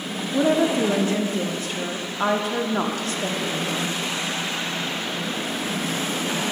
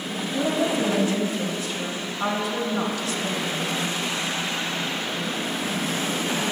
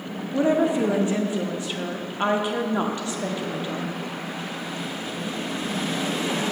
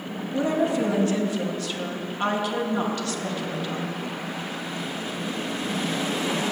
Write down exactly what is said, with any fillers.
Whatever feeling influenced her, I cared not to speculate on.